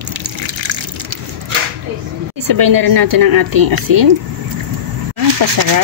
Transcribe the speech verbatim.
Isabay na rin natin ang ating asin. Ang pasarap.